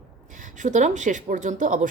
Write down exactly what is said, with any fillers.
সুতরাং শেষ পর্যন্ত অবশ্যই